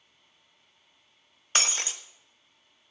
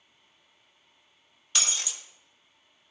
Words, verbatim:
(no speech)